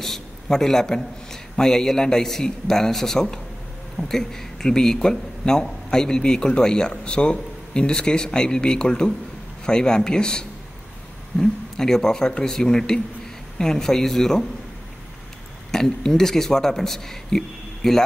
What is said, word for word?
what will happen? My I L and I C balances out. Okay, it will be equal. Now I will be equal to I R. So in this case I will be equal to five amperes, hmm? and your power factor is unity and phi is zero. And in this case what happens? You you'll have